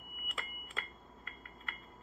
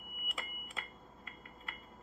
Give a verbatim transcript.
(no speech)